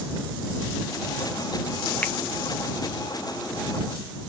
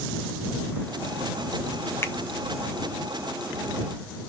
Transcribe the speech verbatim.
(no speech)